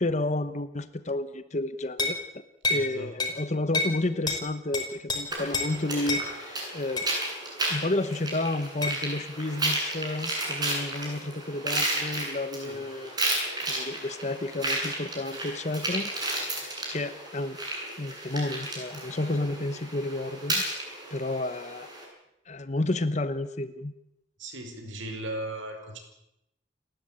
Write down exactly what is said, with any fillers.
però non mi aspettavo niente del genere e Esatto. ho trovato trovato molto interessante perché appunto parla molto di ehm, un po' della società, un po' dello show business, come vengono trattate le donne, la loro diciamo l'estetica molto importante, eccetera, che è un un temone, cioè non so cosa ne pensi tu a riguardo, però è è molto centrale nel film. Sì, sì, dici il il concetto